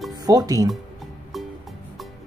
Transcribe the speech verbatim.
fourteen,